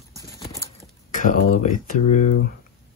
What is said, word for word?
Cut all the way through.